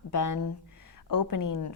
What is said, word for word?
been opening